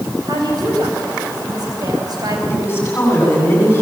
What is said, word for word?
How do you do that? This is the expired. It's taller than it is.